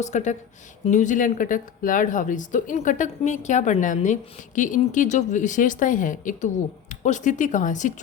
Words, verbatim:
Cuttack, New Zealand Cuttack, Lord हार्विज। तो इन कटक में क्या पढ़ना है हमने कि इनकी जो विशेषताएं हैं, एक तो वो और स्थिति कहाँ है,